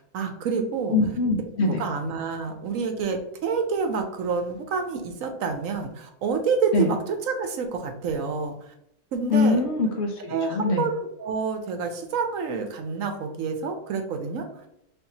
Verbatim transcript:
아 그리고 그 음음. 친구가 네네. 아마 우리에게 되게 막 그런 호감이 있었다면 어디든지 네. 막 쫓아갔을 것 같아요. 근데 음 그럴 수 그게 있죠. 한 번 네. 더 제가 시장을 갔나 거기에서 그랬거든요.